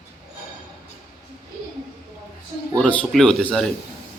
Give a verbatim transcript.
वरच सुकले होते सारे.